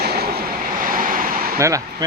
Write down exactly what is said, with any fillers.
ไหนล่ะ